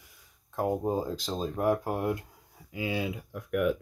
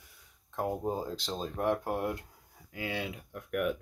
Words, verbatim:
Caldwell X L A bipod, and I've got